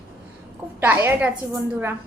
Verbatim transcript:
খুব টায়ার্ড আছি বন্ধুরা।